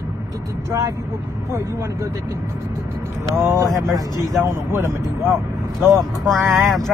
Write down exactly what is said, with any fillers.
to drive you where you want to go. They can. Lord have mercy, Jesus. I don't know what I'm gonna do. Oh, Lord, I'm crying. I'm trying